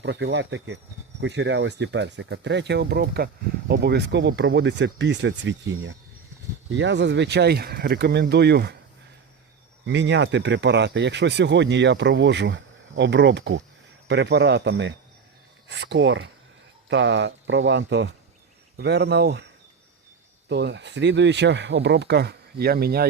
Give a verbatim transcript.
профілактики кучерявості персика. Третя обробка обов'язково проводиться після цвітіння. Я зазвичай рекомендую міняти препарати. Якщо сьогодні я проводжу обробку препаратами Скор та Прованто Вернал, то слідуюча обробка я міняю